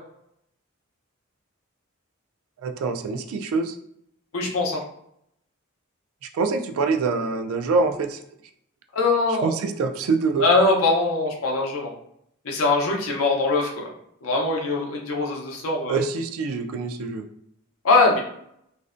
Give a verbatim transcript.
Attends, ça me dit quelque chose. Oui, je pense, hein. Je pensais que tu parlais d'un d'un genre, en fait. Ah non, non, Je non. pensais que c'était un pseudo, moi. Ah non, pardon, non, non, je parle d'un jeu, moi. Mais c'est un jeu qui est mort dans l'œuf, quoi. Vraiment, Elio Heroes of the Storm, Ah heu si, si, je connais ce jeu. Ouais, mais